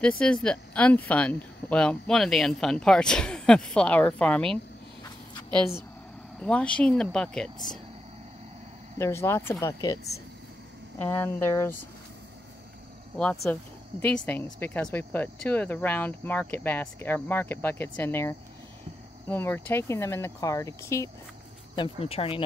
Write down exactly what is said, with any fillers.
This is the unfun, well, one of the unfun parts of flower farming is washing the buckets. There's lots of buckets, and there's lots of these things because we put two of the round market basket or market buckets in there when we're taking them in the car to keep them from turning